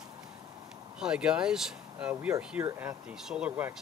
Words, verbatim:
Hi guys, uh, we are here at the Solar Wax